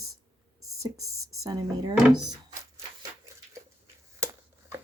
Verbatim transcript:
six centimeters.